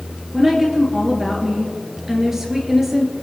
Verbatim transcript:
When I get them all about me, and their sweet, innocent